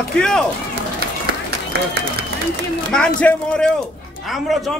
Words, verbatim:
मान्छे मर्यो हाम्रो